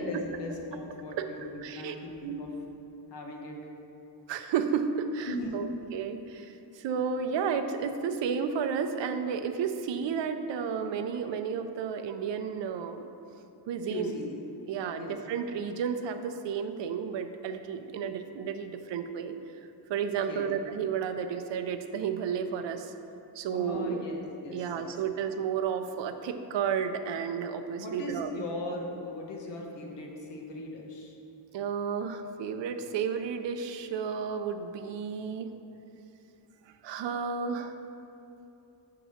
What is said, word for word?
Recipes of what you like to think of having it. Okay. So yeah, it's it's the same for us. And if you see that uh, many many of the Indian uh, cuisines, Cuisine. yeah, Yes. different regions have the same thing, but a little in a dif- little different way. For example, the Okay. dahi vada that you said, it's dahi bhalle for us. So Oh, yes, yes, yeah, so yes. it is more of a thick curd, and What obviously is the your what is your favorite savory dish? uh, favorite savory dish uh, would be. Uh,